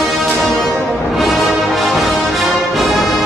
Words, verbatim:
(no speech)